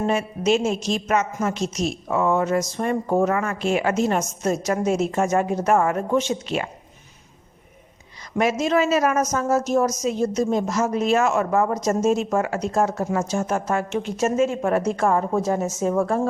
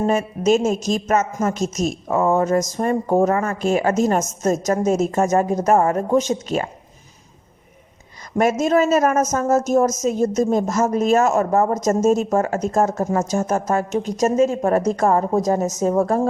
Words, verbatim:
देने की प्रार्थना की थी और स्वयं को राणा के अधीनस्थ चंदेरी का जागीरदार घोषित किया। मेदिनी रॉय ने राणा सांगा की ओर से युद्ध में भाग लिया और बाबर चंदेरी पर अधिकार करना चाहता था, क्योंकि चंदेरी पर अधिकार हो जाने से वह गंगा